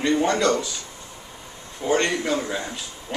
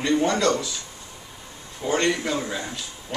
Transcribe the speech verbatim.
Windows, forty-eight milligrams.